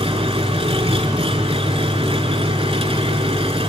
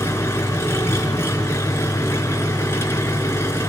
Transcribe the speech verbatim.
(no speech)